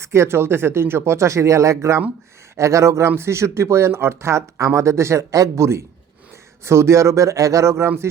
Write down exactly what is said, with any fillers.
আজকে চলতেছে তিনশো পঁচাশি রিয়াল এক গ্রাম, এগারো গ্রাম ছেষট্টি পয়েন্ট, অর্থাৎ আমাদের দেশের এক বুড়ি। সৌদি আরবের এগারো গ্রাম